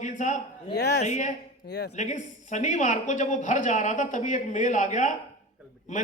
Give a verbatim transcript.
साहब सही है, लेकिन शनिवार को जब वो घर जा रहा था तभी एक मेल आ गया,